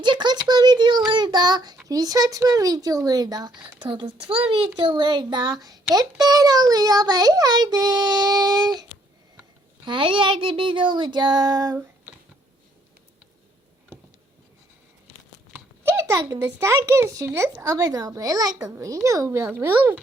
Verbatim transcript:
Gece kaçma videolarında, yüz açma videolarında, tanıtma videolarında hep ben oluyorum her yerde. Her yerde ben olacağım. Evet arkadaşlar, görüşürüz. Abone olmayı, like atmayı, yorum yazmayı unutmayın.